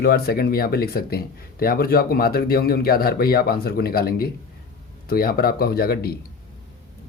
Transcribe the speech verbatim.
Kilowatt second भी यहाँ पे लिख सकते हैं। तो यहाँ पर जो आपको मात्रक दिए होंगे उनके आधार पर ही आप आंसर को निकालेंगे। तो यहाँ पर आपका हो जाएगा डी।